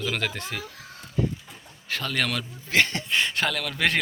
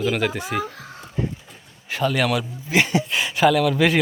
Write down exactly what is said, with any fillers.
জন্য যাইতেছি শালি আমার শালি আমার বেশি